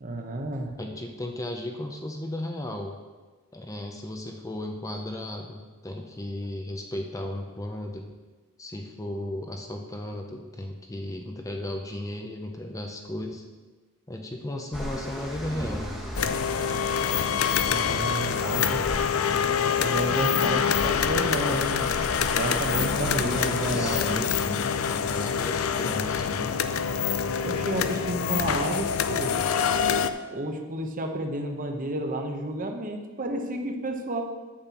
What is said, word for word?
A Ah, gente tem que agir como se fosse vida real. É, se você for enquadrado, tem que respeitar o enquadro. Se for assaltado, tem que entregar o dinheiro, entregar as coisas. É tipo uma simulação da vida real. é verdade. É, claramente a vida real mesmo, né? Várias coisas, né? Eu achei outro filme com a área, pô. Os policiais prendendo bandeira lá no julgamento. Parecia que o pessoal